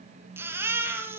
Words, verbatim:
(no speech)